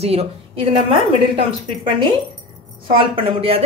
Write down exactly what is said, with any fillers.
zero. இது நம்ம middle term split பண்ணி சால்வ் பண்ண முடியாது.